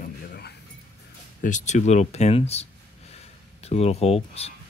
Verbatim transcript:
On the other one. There's two little pins, two little holes.